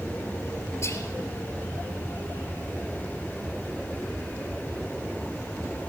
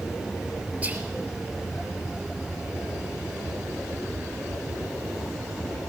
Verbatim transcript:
T.